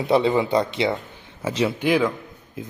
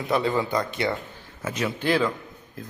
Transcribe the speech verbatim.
Vou tentar levantar aqui a, a dianteira.